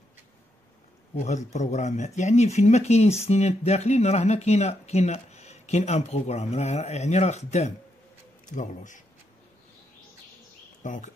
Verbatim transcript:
وهذا البروغرام يعني فين ما كاينين السنينات داخلين راه هنا كاين كاين كاين ان بروغرام، راه يعني راه خدام لوغلوج. دونك